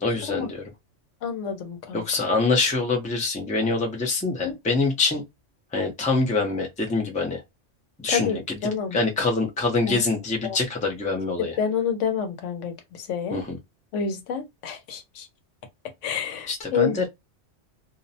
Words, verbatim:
O yüzden O diyorum. anladım Yoksa kanka. anlaşıyor olabilirsin, güveniyor olabilirsin de benim için hani tam güvenme dediğim gibi hani düşün Tabii gidip canım. hani kalın kalın Ben, gezin ben, diyebilecek kadar güvenme olayı. ben onu demem kanka Hı kimseye. hı. O yüzden. İşte ben Evet. de